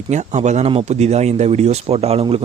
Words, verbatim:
அப்போ தான் நம்ம புதிதாக இந்த வீடியோஸ் போட்டாலும் உங்களுக்கு